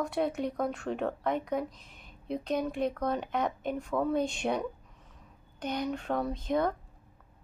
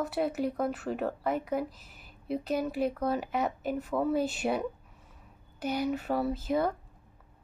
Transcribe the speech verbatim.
After I click on three dot icon, you can click on app information. Then from here